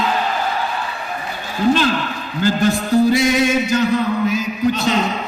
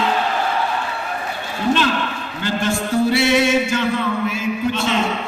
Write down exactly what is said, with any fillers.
ना मैं दस्तूरे जहां में कुछ